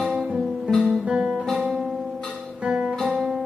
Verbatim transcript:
(no speech)